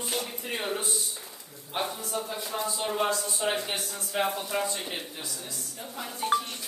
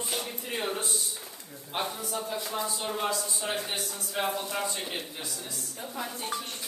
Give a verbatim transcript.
Bitiriyoruz. Aklınıza takılan soru varsa sorabilirsiniz veya fotoğraf çekebilirsiniz.